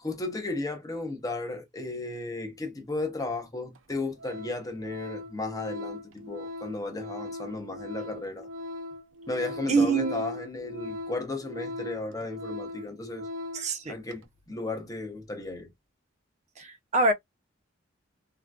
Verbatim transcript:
Justo te quería preguntar eh, qué tipo de trabajo te gustaría tener más adelante, tipo cuando vayas avanzando más en la carrera. Me habías comentado que Y estabas en el cuarto semestre ahora de informática, entonces, ¿a sí, qué lugar te gustaría ir? a ver,